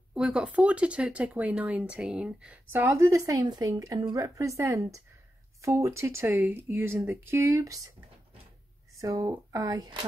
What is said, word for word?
we've got forty to take away nineteen, so I'll do the same thing and represent forty-two using the cubes. So I